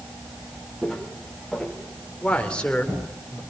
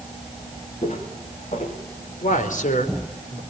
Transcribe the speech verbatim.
Why, sir?